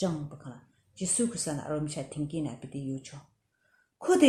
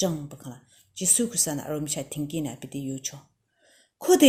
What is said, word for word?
jang bakala jisu krishna arom cha thinki na piti yucho khode